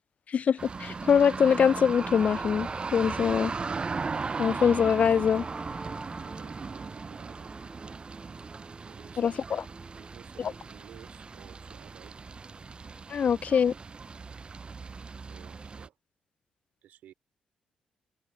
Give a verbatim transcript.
Kann man direkt so 'ne ganze Route machen für unsere äh, für unsere Reise. Ja, das war Wir fahren früh los, äh, zur Arbeit. Ah, okay. So, deswegen.